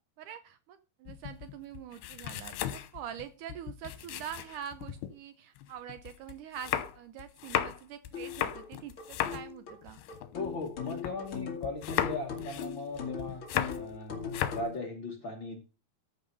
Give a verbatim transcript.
बरं, मग जसं आता तुम्ही मोठे झालात, तर कॉलेजच्या दिवसात सुद्धा ह्या गोष्टी आवडायच्या का? म्हणजे ह्या अ, ज्या सिनेमाचं जे क्रेज होतं ते तितकंच कायम होतं का? हो, हो. मग तेव्हा मी कॉलेजमध्ये असताना मग तेव्हा अ, राजा हिंदुस्थानी